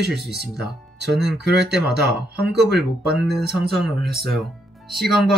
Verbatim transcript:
힘드실 수 있습니다. 저는 그럴 때마다 환급을 못 받는 상상을 했어요. 시간과